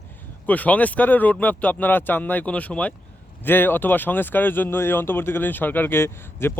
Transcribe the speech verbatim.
কই সংস্কারের রোডম্যাপ তো আপনারা চান নাই কোনো সময়, যে অথবা সংস্কারের জন্য এই অন্তর্বর্তীকালীন সরকারকে যে